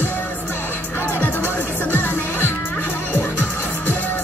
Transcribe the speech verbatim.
(no speech)